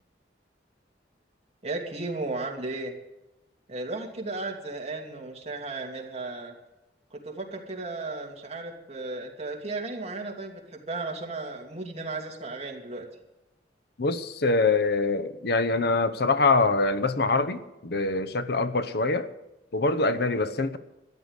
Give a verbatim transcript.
يا كيمو عامل ايه؟ الواحد كده قاعد زهقان ومش لاقي حاجة يعملها. كنت بفكر كده. مش عارف، آه، انت في اغاني معينة طيب بتحبها؟ عشان انا مودي ان انا عايز اسمع اغاني دلوقتي. بص آه، يعني انا بصراحه يعني بسمع عربي بشكل اكبر شويه، وبرضه اجنبي. بس انت